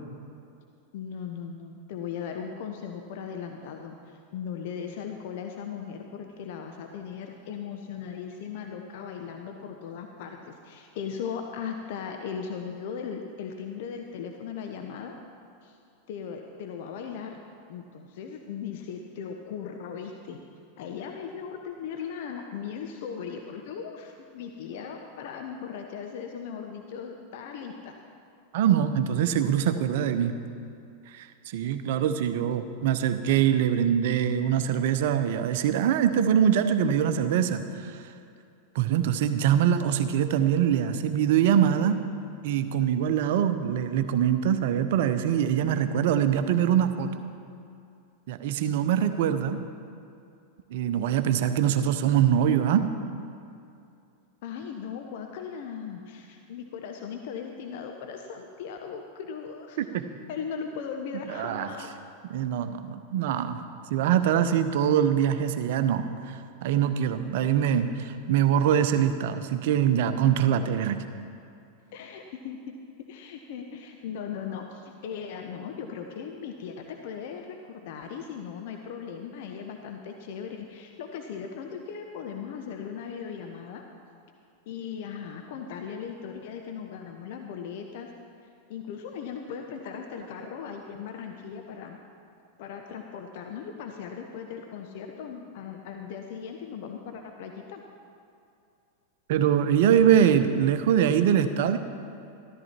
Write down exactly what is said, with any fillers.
No, no, no. Te voy a dar un consejo por adelantado. No le des alcohol a esa mujer porque la vas a tener emocionadísima, loca, bailando por todas partes. Eso hasta el sonido del el timbre del teléfono, la llamada, te, te lo va a bailar. Entonces, ni se te ocurra, ¿viste? A ella es mejor tenerla bien sobria, porque uf, mi tía para emborracharse de eso, mejor dicho, está lista. Ah, no, entonces seguro se acuerda de mí. Sí, claro, si yo me acerqué y le brindé una cerveza y a decir, ah, este fue el muchacho que me dio una cerveza. Bueno, entonces llámala o si quiere también le hace videollamada y conmigo al lado le, le comentas a ver para ver si ella me recuerda o le envía primero una foto. Ya, y si no me recuerda, eh, no vaya a pensar que nosotros somos novios, ¿ah? Ay, no, guácala. Mi corazón está destinado para Santiago Cruz. A él no lo puedo olvidar Ay, jamás. eh, no, no, no, no. Si vas a estar así todo el viaje hacia allá, no. Ahí no quiero. Ahí me, me borro de ese listado. Así que ya, contrólate, Berry. No, no, no. Eh, no, yo creo que mi tía te puede recordar y si no, no hay problema. Ella es bastante chévere. Lo que sí, de pronto es que podemos hacerle una videollamada y ajá, contarle la historia de que nos ganamos las boletas. Incluso ella nos puede prestar hasta el carro ahí en Barranquilla para, para transportarnos y pasear después del concierto al, al día siguiente y nos vamos para la playita. Pero ella vive lejos de ahí del estadio.